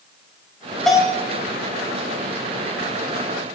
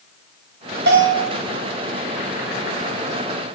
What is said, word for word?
(no speech)